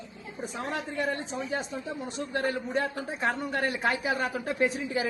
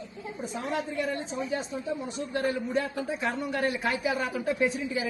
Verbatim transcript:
ఇప్పుడు సోమనాథ్ గారు వెళ్ళి సౌండ్ చేస్తుంటే మునసూప్ గారు వెళ్ళి ముడేస్తుంటే కర్ణం గారు వెళ్ళి కాగితాలు రాతుంటే ప్రెసిడెంట్ గారు